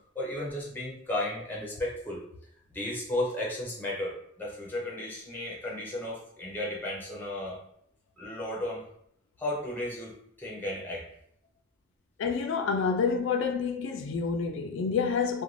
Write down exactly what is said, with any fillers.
or even just being kind and respectful. These small actions matter. The future conditioning, condition of India depends on a lot on how today's youth think and act. And you know, another important thing is unity. India has